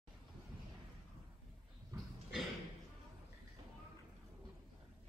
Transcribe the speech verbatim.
(no speech)